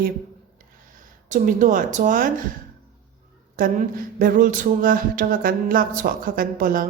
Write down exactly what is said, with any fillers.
chumi nuah chuan kan berul chunga tanga kan lak chhuak kha kan polang